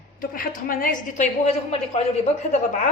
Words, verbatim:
دوك نحطهم انا يزيد يطيبوا. هذو هما اللي قعدوا لي برك. هذا ربعه